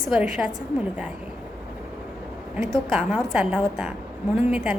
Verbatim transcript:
वर्षाचा मुलगा आहे आणि तो कामावर चालला होता म्हणून मी त्याला